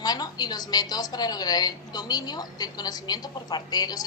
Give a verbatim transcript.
humano y los métodos para lograr el dominio del conocimiento por parte de los